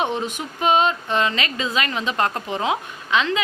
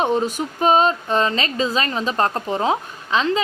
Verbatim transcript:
ஒரு super neck design வந்து பார்க்க போகிறோம். அந்த